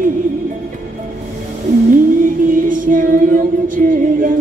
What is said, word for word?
你的笑容这样